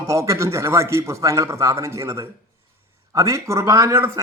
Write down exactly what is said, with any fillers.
പോക്കറ്റും ചെലവാക്കി ഈ പുസ്തകങ്ങൾ പ്രസാദനം ചെയ്യുന്നത്. അത് ഈ കുർബാനയുടെ